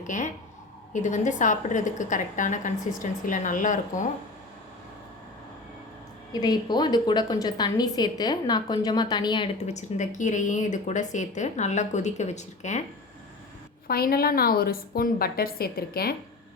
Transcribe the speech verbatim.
இருக்கேன். இது வந்து சாப்பிட்றதுக்கு கரெக்டான கன்சிஸ்டன்சியில் நல்லாயிருக்கும். இதை இப்போது இது கூட கொஞ்சம் தண்ணி சேர்த்து நான் கொஞ்சமாக தனியாக எடுத்து வச்சுருந்த கீரையும் இது கூட சேர்த்து நல்லா கொதிக்க வச்சுருக்கேன். ஃபைனலாக நான் ஒரு ஸ்பூன் பட்டர் சேர்த்துருக்கேன்.